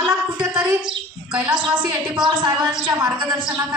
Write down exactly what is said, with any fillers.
मला कुठेतरी कैलासवासी एटी पवार साहेबांच्या मार्गदर्शनाखाली